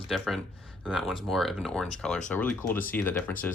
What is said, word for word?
different, and that one's more of an orange color. So really cool to see the differences